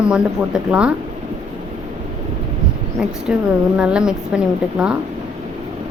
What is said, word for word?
நம்ம வந்து போட்டுக்கலாம். நெக்ஸ்ட்டு நல்லா மிக்ஸ் பண்ணி விட்டுக்கலாம்.